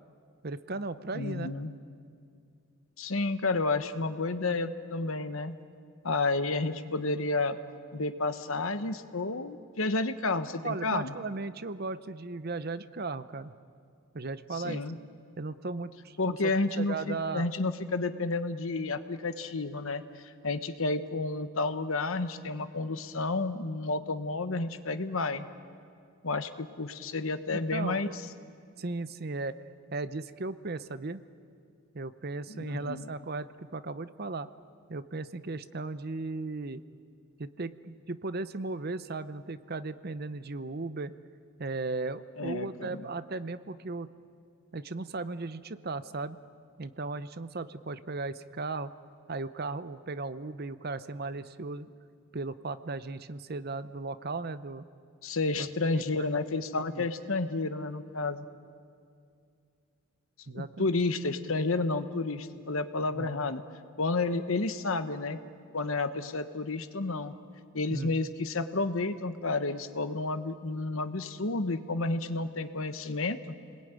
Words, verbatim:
Verificar não, pra ir, né? Uhum. Sim, cara, eu acho uma boa ideia também, né? Aí a gente poderia ver passagens ou viajar de carro. Você tem Olha, carro? particularmente eu gosto de viajar de carro, cara. Eu já ia te falar isso. Sim. Eu não tô muito, não Porque sou a muito gente não chegada fica, a a... gente não fica dependendo de aplicativo, né? A gente quer ir para um tal lugar, a gente tem uma condução, um automóvel, a gente pega e vai. Eu acho que o custo seria até bem Então, mais. sim, sim, é, é disso que eu penso, sabia? Eu penso em relação à Uhum. correta que tu acabou de falar. Eu penso em questão de, de ter, de poder se mover, sabe? Não ter que ficar dependendo de Uber, é, ou É, até, cara. até mesmo porque o- a gente não sabe onde a gente está, sabe? Então a gente não sabe se pode pegar esse carro, aí o carro pegar um Uber e o cara ser malicioso pelo fato da gente não ser da, do local, né? Do, Ser do ambiente. estrangeiro, né? Que eles falam que é estrangeiro, né? No caso. Exatamente. Turista, estrangeiro não, turista, falei a palavra errada. Quando ele, ele sabe, né? Quando a pessoa é turista ou não. E eles mesmo Uhum. que se aproveitam, cara, eles cobram um ab- um absurdo, e como a gente não tem conhecimento,